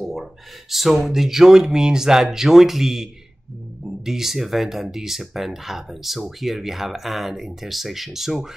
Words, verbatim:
four. So the joint means that jointly this event and this event happen. So here we have and intersection. So